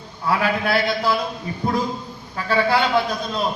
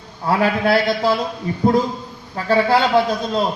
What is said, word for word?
ఆనాటి నాయకత్వాలు ఇప్పుడు రకరకాల పద్ధతుల్లో